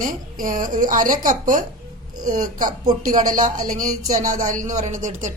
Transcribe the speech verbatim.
അര കപ്പ് പൊട്ടുകടല അല്ലെങ്കിൽ ചന ദാൽ എന്ന് പറയുന്നത് എടുത്തിട്ട്